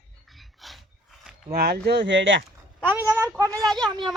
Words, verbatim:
હાલ જો છેડ્યા તમે તમાર કોને જાજો અમે